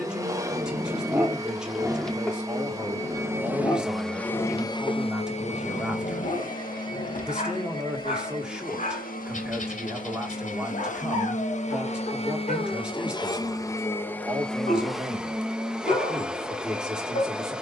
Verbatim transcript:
teaches that vigilance place all hope, all desire in the problematical hereafter. The stay on earth is so short, compared to the everlasting life to come, that what interest is this life? All things are vain. The proof of the existence of the